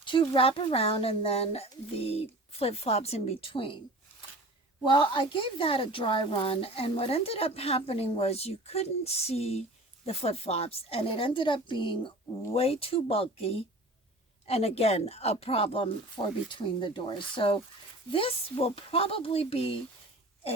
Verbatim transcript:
two wrap around and then the flip-flops in between. Well, I gave that a dry run, and what ended up happening was you couldn't see the flip-flops, and it ended up being way too bulky, and again, a problem for between the doors. So this will probably be